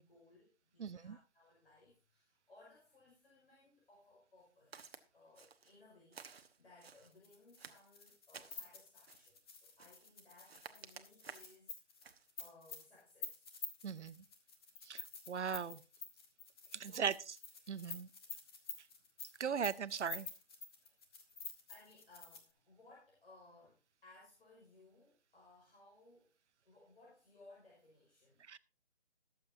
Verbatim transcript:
goal we Mhm. have in our life or the fulfillment of a purpose uh, in a way that uh, brings some uh, satisfaction. So I think that for me is uh, success. Mhm. Wow. So That's mhm. Go ahead. I'm sorry. I mean, um, what, uh, as per you, uh, how, wh- what's your definition?